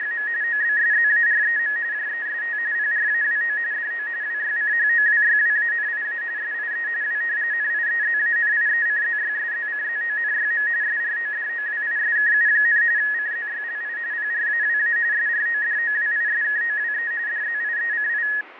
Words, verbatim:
(no speech)